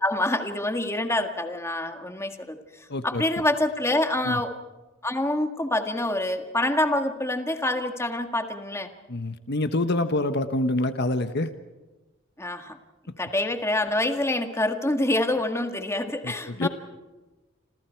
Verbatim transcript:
ஆமா. இது வந்து இரண்டாவது கதை நான் உண்மை சொல்றது. ஓகே, அப்படி இருக்க ஓகே. பட்சத்தில அ ம். அவனுக்கும் பார்த்தீங்கன்னா, ஒரு பன்னெண்டாம் வகுப்புலருந்து காதலிச்சாங்கன்னு பார்த்துக்கங்களேன். ம். நீங்க தூத்தலாம் போற பழக்கம் உண்டுங்களா காதலுக்கு? ஆஹா. கிடையவே கிடையாது. அந்த வயசுல எனக்கு கருத்தும் தெரியாது, ஒண்ணும் தெரியாது. ஓகே.